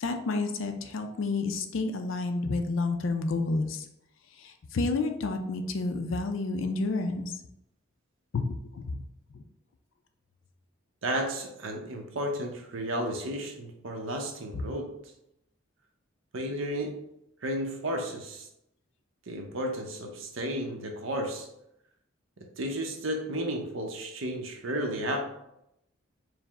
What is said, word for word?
That mindset helped me stay aligned with long term goals. Failure taught me to value endurance. That's an important realization for lasting growth. Failure reinforces the importance of staying the course. It teaches that meaningful change rarely happens.